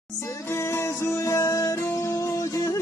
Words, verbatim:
(no speech)